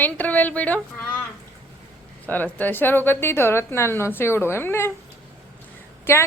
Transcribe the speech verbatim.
Interval પડ્યો? હા. સરસ. તો શરૂ કરી દીધો રત્નાલનો સેવડો એમ ને? ક્યાં